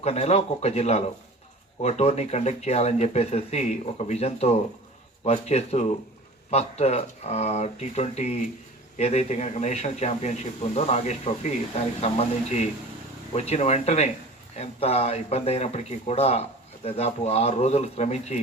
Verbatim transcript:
ఒక నెల ఒక్కొక్క జిల్లాలో ఒక టోర్నీ కండక్ట్ చేయాలని చెప్పేసి ఒక విజన్తో వర్క్ చేస్తూ ఫస్ట్ టీ ట్వంటీ ఏదైతే కనుక నేషనల్ ఛాంపియన్షిప్ ఉందో నాగేష్ ట్రోఫీ, దానికి సంబంధించి వచ్చిన వెంటనే ఎంత ఇబ్బంది అయినప్పటికీ కూడా దాదాపు ఆరు రోజులు శ్రమించి